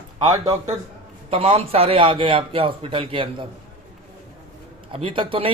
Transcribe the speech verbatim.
आज डॉक्टर तमाम सारे आ गए आपके हॉस्पिटल के अंदर, अभी तक तो नहीं